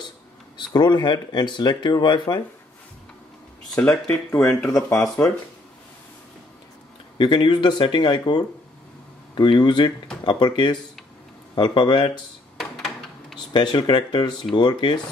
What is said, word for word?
Scroll ahead and select your Wi-Fi. Select it to enter the password. You can use the setting icon to use it uppercase, alphabets, special characters, lowercase.